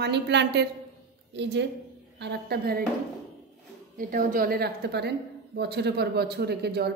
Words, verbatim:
মানি প্লান্টের এই যে আর একটা ভ্যারাইটি, এটাও জলে রাখতে পারেন, বছরের পর বছর একে জল